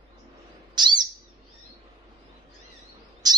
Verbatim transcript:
(no speech)